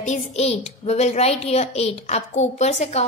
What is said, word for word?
is eight. We will write here eight. आपको ऊपर से